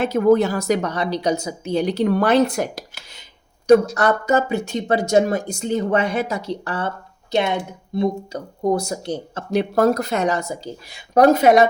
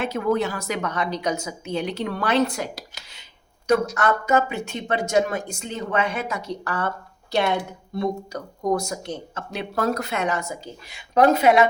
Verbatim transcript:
है कि वो यहाँ से बाहर निकल सकती है। लेकिन माइंडसेट, तो आपका पृथ्वी पर जन्म इसलिए हुआ है ताकि आप कैद मुक्त हो सके, अपने पंख फैला सके। पंख फैला